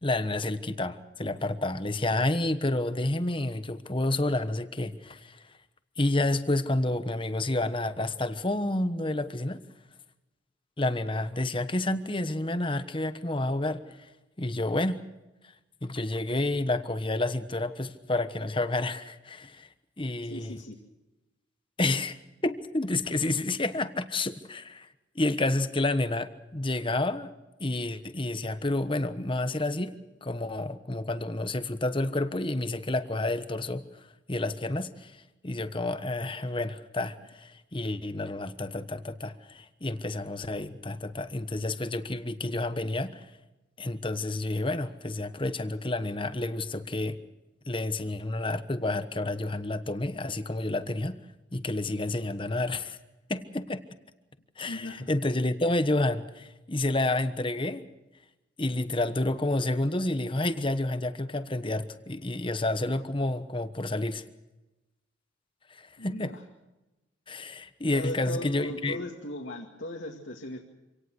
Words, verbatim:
La nena se le quitaba, se le apartaba. Le decía, ay, pero déjeme, yo puedo sola, no sé qué. Y ya después, cuando mi amigo se iba a nadar hasta el fondo de la piscina, la nena decía que Santi, enséñame a nadar, que vea que me voy a ahogar. Y yo, bueno, y yo llegué y la cogía de la cintura, pues para que no se ahogara. Sí, sí, Y sí. es que sí, sí, sí. Y el caso es que la nena llegaba y, y decía, pero bueno, me va a hacer así, como, como cuando uno se fruta todo el cuerpo y me dice que la coja del torso y de las piernas. Y yo como, "Ah, bueno, ta". Y, y normal, ta, ta, ta, ta, ta. Y empezamos ahí, ta, ta, ta. Entonces ya después yo que vi que Johan venía, entonces yo dije, bueno, pues ya aprovechando que la nena le gustó que le enseñé a nadar, pues voy a dejar que ahora Johan la tome, así como yo la tenía, y que le siga enseñando a nadar. Entonces yo le tomé Johan y se la entregué y literal duró como dos segundos y le dijo, ay, ya Johan, ya creo que aprendí harto. Y, y, y, o sea, solo como, como por salirse. Y el Todo, caso es que todo, yo vi todo, todo que, estuvo mal. Toda esa situación